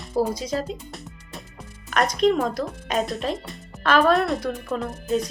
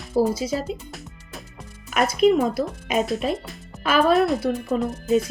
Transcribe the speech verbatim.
পৌঁছে যাবে। আজকের মতো এতটাই। আবারও নতুন কোনো রেসিপি